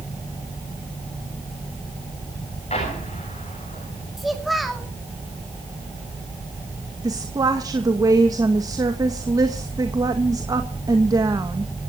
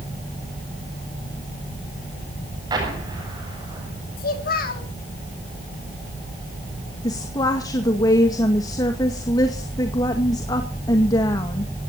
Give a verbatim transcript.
The splash of the waves on the surface lifts the gluttons up and down.